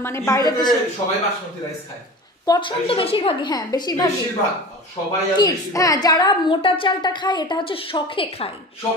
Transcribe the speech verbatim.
মানে বাইরে দেশে সবাই বাসমতি রাইস খায় পছন্দ বেশিরভাগই হ্যাঁ বেশিরভাগই বেশিরভাগ সবাই আর বেশিরভাগ হ্যাঁ যারা মোটা চালটা খায় এটা হচ্ছে শখে খায়